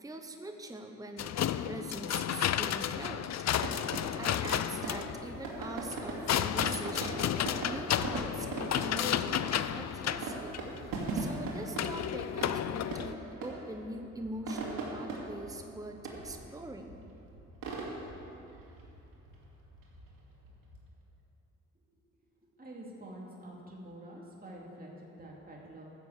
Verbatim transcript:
feels richer when presence is being held. I notice that even hours of conversation with new thoughts can effortlessly. So this topic has been to open new emotional pathways worth exploring. I respond after more hours by reflecting that Peddler